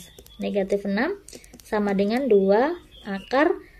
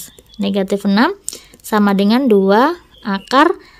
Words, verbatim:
Negatif enam sama dengan dua akar